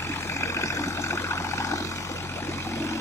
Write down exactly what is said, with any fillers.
(no speech)